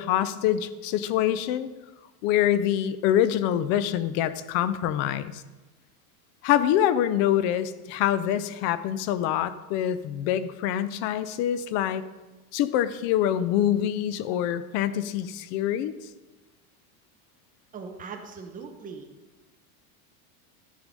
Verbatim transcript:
hostage situation where the original vision gets compromised. Have you ever noticed how this happens a lot with big franchises like superhero movies or fantasy series? Oh, absolutely.